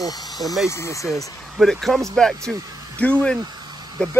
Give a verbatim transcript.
and amazing this is. But it comes back to doing the best.